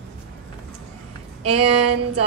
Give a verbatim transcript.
And uh,